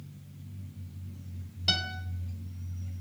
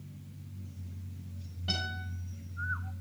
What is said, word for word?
(no speech)